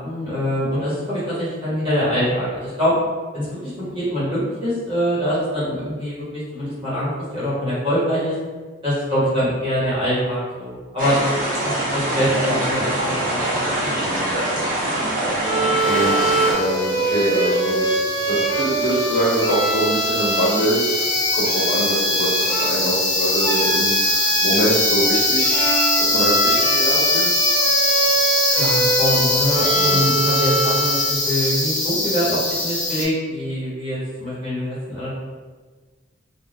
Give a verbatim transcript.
Äh, und das ist, glaube ich, tatsächlich dann wieder der Alltag. Also, ich glaube, wenn es wirklich so geht und man glücklich ist, äh, da ist es dann irgendwie wirklich zumindest mal langfristig oder auch wenn man erfolgreich ist, das ist, glaube ich, dann eher der Alltag so. Aber das das das fällt mir auch sehr schwer. Ähm, okay, also das würd würdest du sagen, ist auch so 'n bisschen im Wandel? Es kommt drauf an, was was was einem auch gerade im Moment so wichtig was man als wichtig erachtet? Ja, schon, ne? Ähm, ich hatte jetzt damals zum Beispiel nicht so viel Wert auf Fitness gelegt, wie wie jetzt zum Beispiel in den letzten anderthalb